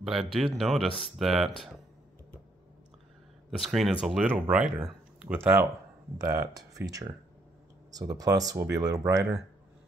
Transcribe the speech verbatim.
But I did notice that the screen is a little brighter without that feature. So the plus will be a little brighter